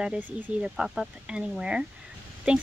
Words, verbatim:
that is easy to pop up anywhere. Thanks